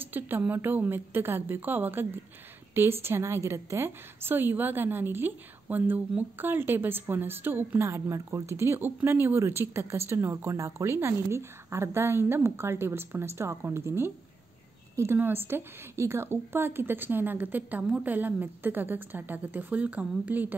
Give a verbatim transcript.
Tomato ಮೆತ್ತಗಾಗಬೇಕು, ಆವಾಗ taste ಚೆನ್ನಾಗಿರುತ್ತೆ. So ಇವಾಗ ನಾನಿಲ್ಲಿ ಒಂದು ಮುಕ್ಕಾಲು ಟೇಬಲ್ ಸ್ಪೂನಷ್ಟು ಉಪ್ಪನ್ನ ಆ್ಯಡ್ ಮಾಡ್ಕೊಳ್ತಿದ್ದೀನಿ. ಉಪ್ಪನ್ನ ನೀವು ರುಚಿಗೆ ತಕ್ಕಷ್ಟು ನೋಡ್ಕೊಂಡು ಹಾಕ್ಕೊಳ್ಳಿ. ನಾನಿಲ್ಲಿ ಅರ್ಧದಿಂದ ಮುಕ್ಕಾಲು ಟೇಬಲ್ ಸ್ಪೂನಷ್ಟು ಹಾಕ್ಕೊಂಡಿದ್ದೀನಿ. ಇದೂ ಅಷ್ಟೇ. ಈಗ ಉಪ್ಪು ಹಾಕಿದ ತಕ್ಷಣ ಏನಾಗುತ್ತೆ, ಟೊಮೊಟೊ ಎಲ್ಲ ಮೆತ್ತಗಾಗಕ್ಕೆ ಸ್ಟಾರ್ಟ್ ಆಗುತ್ತೆ. ಫುಲ್ ಕಂಪ್ಲೀಟಾಗಿ